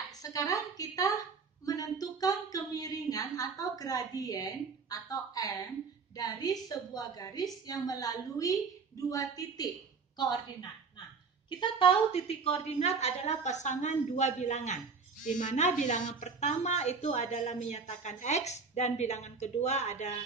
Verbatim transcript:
Sekarang kita menentukan kemiringan atau gradien atau M dari sebuah garis yang melalui dua titik koordinat. Nah, kita tahu titik koordinat adalah pasangan dua bilangan, di mana bilangan pertama itu adalah menyatakan X dan bilangan kedua ada